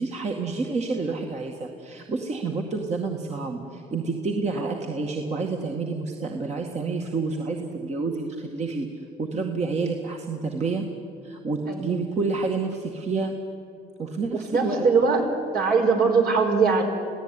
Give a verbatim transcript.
دي الح مش دي العيشة اللي الواحد عايزها. بُصّي إحنا برضه في زمن صعب، أنتِ بتجري على أكل عيشِك وعايزة تعملي مستقبل، وعايزة تعملي فلوس وعايزة تتجوزي وتخلّفي وتربّي عيالِك أحسن تربية، وتجيبي كل حاجة نِفْسِك فيها، وفي نفس وفي نفس الوقت الوقت عايزة برضه تحافظي على